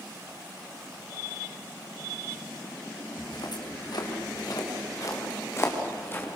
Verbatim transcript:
(no speech)